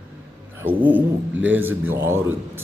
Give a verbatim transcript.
حقوقه لازم يعارض